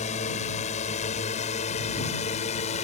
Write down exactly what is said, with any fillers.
(no speech)